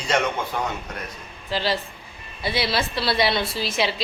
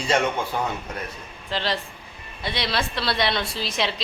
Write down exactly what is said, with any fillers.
બીજા લોકો સહન કરે છે. સરસ. અજય, મસ્ત મજાનો સુવિચાર